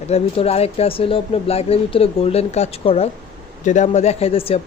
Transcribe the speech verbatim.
এটার ভিতরে আরেকটা আছে হলো আপনার ব্ল্যাকের ভিতরে গোল্ডেন কাজ করা, যেটা আমরা দেখাইতেছি